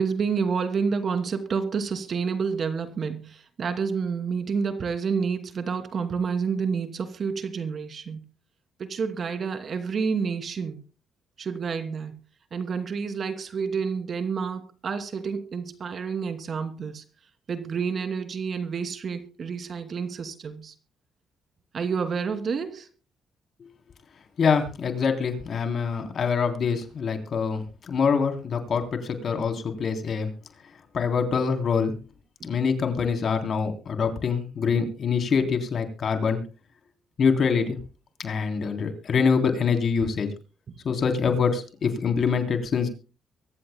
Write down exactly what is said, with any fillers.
is being evolving the concept of the sustainable development, that is meeting the present needs without compromising the needs of future generation, which should guide uh, every nation should guide that. And countries like Sweden, Denmark are setting inspiring examples with green energy and waste re- recycling systems. Are you aware of this? Yeah, exactly. I'm uh, aware of this. Like, uh, moreover, the corporate sector also plays a pivotal role. Many companies are now adopting green initiatives like carbon neutrality and uh, re- renewable energy usage. So, such efforts, if implemented